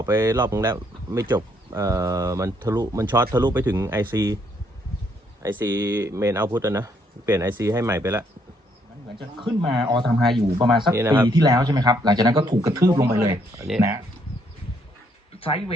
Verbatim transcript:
ไปรอบนึงแล้วไม่จบเอ่อมันทะลุมันช็อตทะลุไปถึง ไอ ซี ไอ ซี Main Output นะเปลี่ยน ไอ ซี ให้ใหม่ไปแล้วเหมือนจะขึ้นมาออทำไฮอยู่ประมาณสักปีที่แล้วใช่ไหมครับหลังจากนั้นก็ถูกกระทืบลงไปเลยนะไซด์